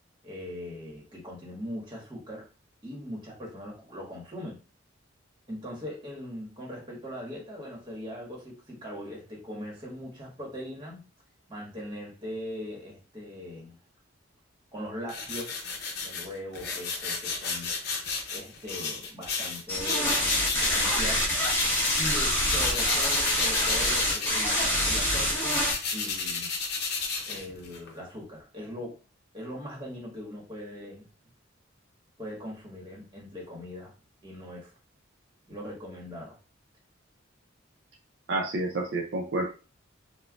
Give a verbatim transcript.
eh, que contiene mucha azúcar y muchas personas lo, lo consumen. Entonces, en- con respecto a la dieta, bueno, sería algo si, si carbo- este, comerse muchas proteínas, mantenerte este, con los lácteos, el huevo, queso, que son este, bastante esenciales. Y sobre todo, sobre todo lo que es el, el aceite y el azúcar. Es lo, es lo más dañino que uno puede, puede consumir en- entre comida y no es lo recomendado. Así es, así es, concuerdo.